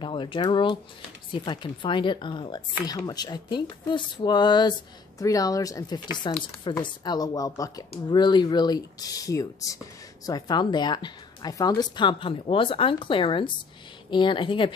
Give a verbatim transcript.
Dollar General. See if I can find it. Uh, let's see how much. I think this was three dollars and fifty cents for this LOL bucket. Really, really cute. So I found that. I found this pom-pom. It was on clearance, and I think I